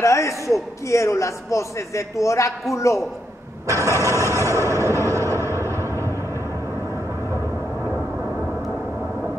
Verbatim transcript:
Para eso quiero las voces de tu oráculo.